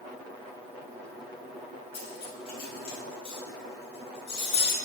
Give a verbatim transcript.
(no speech)